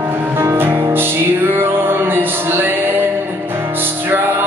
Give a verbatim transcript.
She run this land strong.